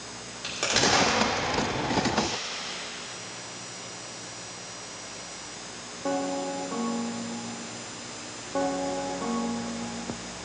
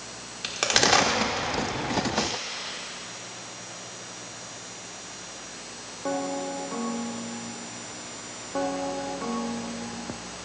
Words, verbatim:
(no speech)